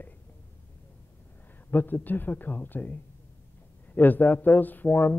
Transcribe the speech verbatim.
But the difficulty is that those forms